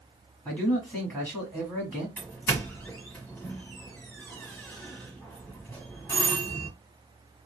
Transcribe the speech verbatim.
I do not think I shall ever again...